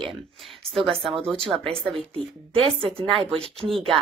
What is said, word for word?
Stoga sam odlučila predstaviti deset najboljih knjiga